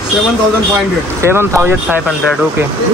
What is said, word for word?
Seven thousand five hundred seven thousand five hundred okay.